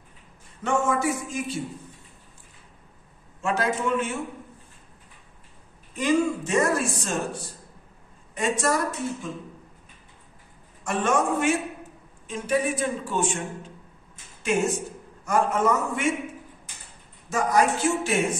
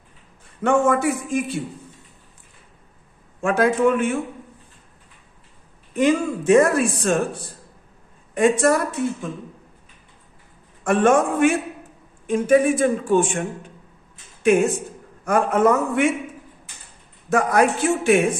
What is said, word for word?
Now what is E Q? What I told you, in their research, H R people along with intelligent quotient test or along with the I Q test